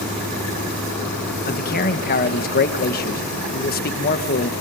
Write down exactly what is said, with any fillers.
With the carrying power of these great glaciers, we will speak more fully